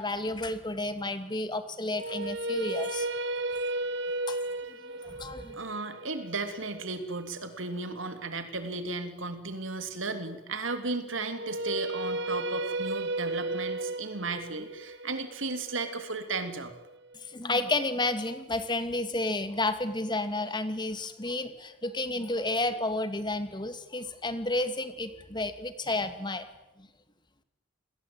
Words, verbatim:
Valuable today might be obsolete in a few years. Uh, it definitely puts a premium on adaptability and continuous learning. I have been trying to stay on top of new developments in my field, and it feels like a full time job. I can imagine my friend is a graphic designer and he's been looking into A I powered design tools. He's embracing it, wh- which I admire.